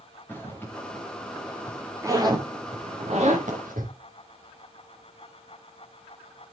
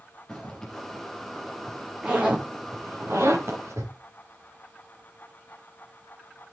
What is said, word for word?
(no speech)